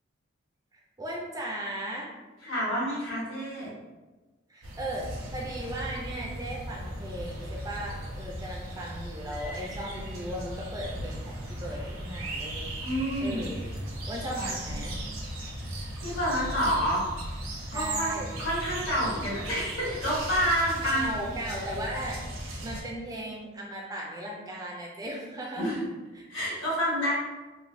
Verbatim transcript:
อ้วนจ๋าค่ะว่าไงคะเจ๊เออพอดีว่าเนี่ยเจ๊ฟังเพลงใช่ป่ะเออกำลังฟังอยู่แล้วไอ้ช่องวิทยุมันก็เปิดเพลงของพี่เบิร์ดขึ้นมาเลยอืเออมอ้วนชอบฟังไหมพี่เบิร์ดเหรอใชก็ค่อน่ค่อนข้างเก่าเหมือนกันก็ปังปัเก่างเก่าแต่ว่ามันเป็นเพลงอมตะนิรันดร์กาลนะเจ๊ว่าก็ฟังได้